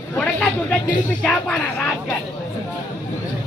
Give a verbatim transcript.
உனக்கா சுட்ட திருப்பி சாப்பாடா ராஸ்கல்.